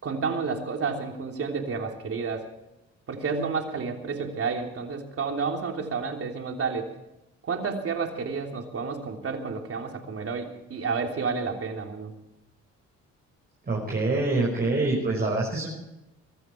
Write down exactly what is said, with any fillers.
contamos las cosas en función de tierras queridas, porque es lo más calidad-precio que hay. Entonces, cuando vamos a un restaurante decimos, dale, ¿cuántas tierras queridas nos podemos comprar con lo que vamos a comer hoy? Y a ver si vale la pena o no. Ok, ok, pues la verdad es que es